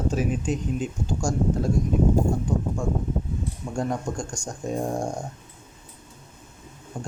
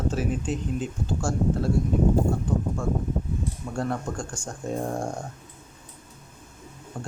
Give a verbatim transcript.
Trinity, hindi putukan, talagang hindi putukan to kapag magana pagkakasa, kaya